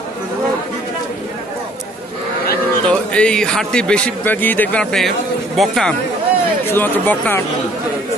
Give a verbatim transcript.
তো এই হাটটি বেশিরভাগই দেখবেন আপনি বকনা, শুধুমাত্র বকনা